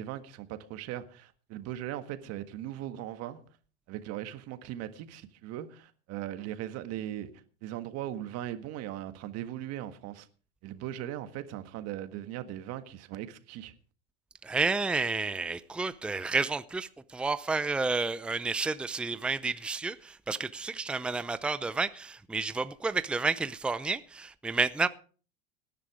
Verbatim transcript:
des vins qui sont pas trop chers. Le Beaujolais, en fait, ça va être le nouveau grand vin avec le réchauffement climatique, si tu veux. euh, les, raisins- les, les endroits où le vin est bon est en en train d'évoluer en France. Et le Beaujolais, en fait, c'est en train de devenir des vins qui sont exquis. Hein, écoute, euh, raison de plus pour pouvoir faire euh, un essai de ces vins délicieux, parce que tu sais que je suis un amateur de vin, mais j'y vais beaucoup avec le vin californien, mais maintenant